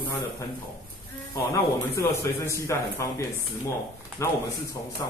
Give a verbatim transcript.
它的喷头。哦，那我们这个随身携带很方便，石墨，然后我们是从上